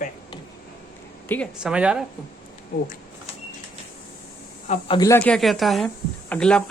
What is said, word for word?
पे। ठीक है, समझ आ रहा है आपको? ओके, अब अगला क्या कहता है, अगला